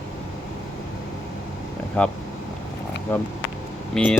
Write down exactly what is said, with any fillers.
นะครับก็มี